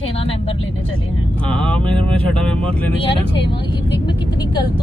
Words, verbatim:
छठवां मेंबर लेने चले हैं। हाँ, मैं छठा मेंबर लेने चले। यार छठवां, ये देख मैं कितनी गलत